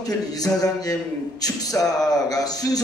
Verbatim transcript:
호텔 이사장님 축사가 순서